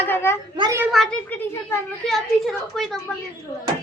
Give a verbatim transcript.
మరి ये मार्केट के टी-शर्ट पहन रखी है, पीछे कोई नंबर नहीं